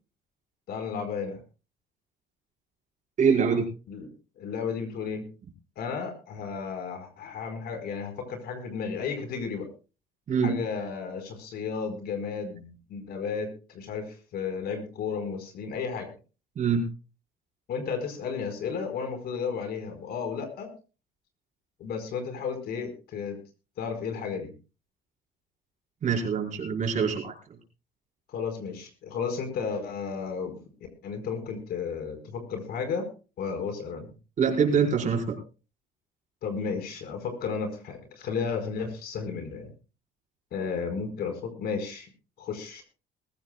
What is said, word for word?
تعال نلعبها هنا. ايه اللعبه دي؟ اللعبة دي بتقول ايه؟ انا ه- هعمل حاجة، يعني هفكر في حاجة في دماغي، اي كاتيجوري بقى. امم حاجة، شخصيات، جماد، نبات، مش عارف، آه، لعيبة كورة، ممثلين، اي حاجة. امم وانت هتسألني اسئلة وانا المفروض اجاوب عليها باه ولا. بس وانت تحاول ت- ايه ت- تعرف ايه الحاجة دي. ماشي يا باشا، ماشي يا باشا، معاك. خلاص ماشي، خلاص انت، آه، يعني انت ممكن ت- تفكر في حاجة و- واسأل انا. لا، ابدا انت عشان افهم. طب ماشي، افكر انا في حاجة، خليها خليها في السهل منه يعني. آه ممكن افكر، ماشي خش.